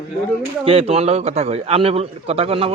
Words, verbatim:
কে তোমার লগে কথা কই আপনি কথা কর না